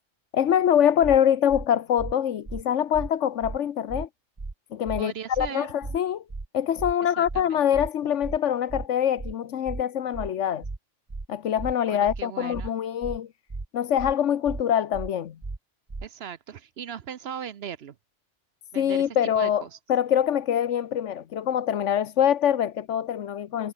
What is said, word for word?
Es más, me voy a poner ahorita a buscar fotos y quizás la pueda hasta comprar por internet y que me llegue Podría a la ser, casa, sí. Es que son unas hojas de exactamente. madera simplemente para una cartera y aquí mucha gente hace manualidades. Aquí las Bueno, manualidades qué son como bueno. muy, no sé, es algo muy cultural también. Exacto. ¿Y no has pensado venderlo? Vender Sí, ese tipo de pero, cosas. pero quiero que me quede bien primero. Quiero como terminar el suéter, ver que todo terminó bien con el